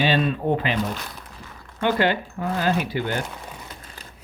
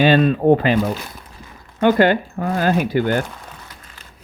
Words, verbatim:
and oil pan milk. Okay, well, that ain't too bad.